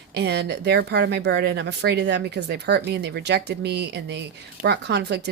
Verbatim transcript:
and they're part of my burden. I'm afraid of them because they've hurt me and they rejected me and they brought conflict